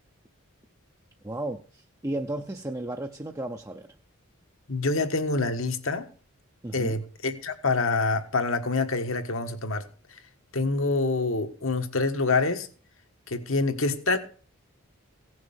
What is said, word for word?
Wow. Y entonces en el barrio chino, ¿qué vamos a ver? Yo ya tengo la lista Ujú. eh, hecha para, para la comida callejera que vamos a tomar. Tengo unos tres lugares que tiene, que están